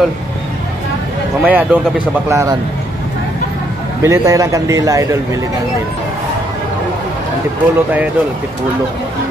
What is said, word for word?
Mamaya doon kami sa Baclaran. Bili tayo ng kandila, idol. Bili kandila. Antipulo tayo, idol. Antipulo.